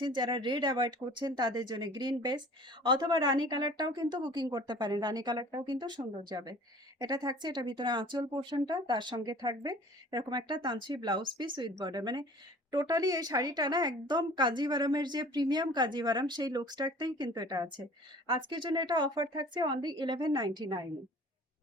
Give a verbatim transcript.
পাচ্ছেন। যারা red avoid করছেন তাদের জন্য গ্রিন বেস অথবা রানী কালারটাও কিন্তু বুকিং করতে পারেন, রানী কালারটাও কিন্তু সুন্দর যাবে। এটা থাকছে, এটা ভিতরে আঁচল পোর্শনটা, তার সঙ্গে থাকবে এরকম একটা তানসি ব্লাউজ পিস উইথ বর্ডার। মানে টোটালি এই শাড়িটা না একদম কাঞ্জিভারামের যে প্রিমিয়াম কাঞ্জিভারাম সেই লুকসটাতেই কিন্তু এটা আছে। আজকের জন্য এটা অফার থাকছে অনলি ইলেভেন নাইনটি নাইন।